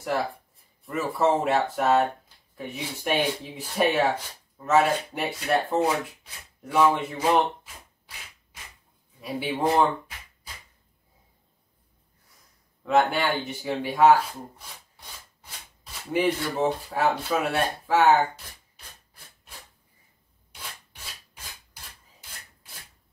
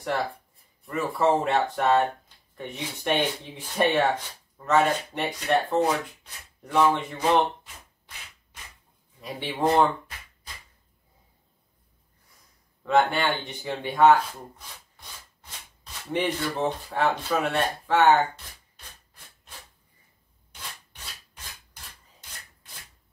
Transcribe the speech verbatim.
It's uh, real cold outside because you can stay you can stay uh, right up next to that forge as long as you want and be warm. Right now you're just going to be hot and miserable out in front of that fire.